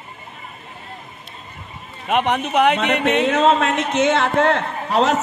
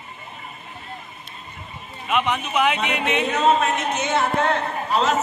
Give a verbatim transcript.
ආ පන්දු පහයි තියෙන්නේ. එනවා මැනිකේ අද හවස්